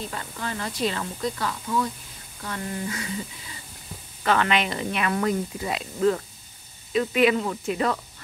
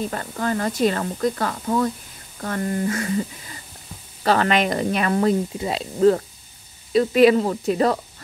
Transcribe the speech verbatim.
thì bạn coi nó chỉ là một cây cỏ thôi. Còn cỏ này ở nhà mình thì lại được ưu tiên một chế độ.